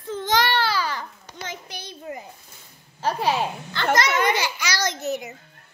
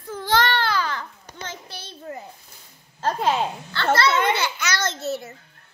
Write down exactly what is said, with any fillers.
Sloth, my favorite. Okay. I so thought far, it was an alligator.